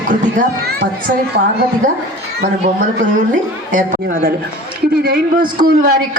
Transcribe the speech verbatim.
కృతిగా పచ్చని పార్వతిగా మన బొమ్మల కొలువుని ఏర్పడేవాదాలు. ఇది రెయిన్బో స్కూల్ వారి